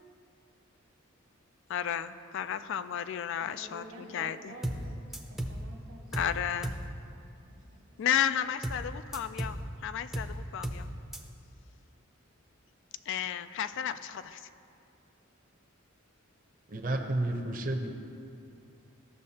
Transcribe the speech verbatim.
آره فقط خانواری رو روشات میکردی. آره نه همش زده بود کامیاب، همش زده بود کامیاب. خسته نباشی، خداحافظ. میبرد میفروشه